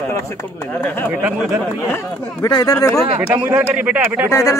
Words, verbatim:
तरफ से तुम ले बेटा मुंह इधर करिए, बेटा इधर देखो, बेटा मुंह इधर करिए, बेटा बेटा इधर